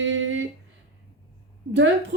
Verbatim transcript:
deux